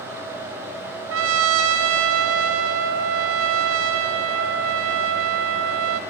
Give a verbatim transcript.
(no speech)